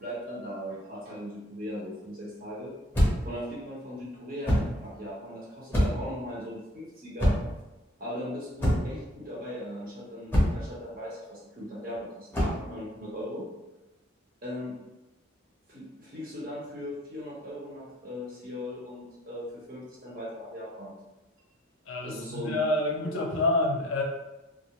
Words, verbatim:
bleibt dann da ein paar Tage in Südkorea, so fünf, sechs Tage. Und dann fliegt man von Südkorea nach Japan. Das kostet dann auch nochmal so einen fünfziger. Aber dann bist du echt gut dabei. Dann anstatt in der Stadt der dreißig, was hinterher und das achthundert Euro, ähm, fliegst du dann für vierhundert Euro nach äh, Seoul und äh, für fünfzig dann weiter nach Japan. Das, das ist so ein ja, guter Plan. Äh,